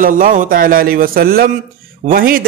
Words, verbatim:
सल्लल्लाहु तआला अलैहि वसल्लम वहीं